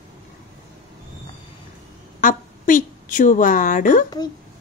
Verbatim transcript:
అప్పిచ్చువాడు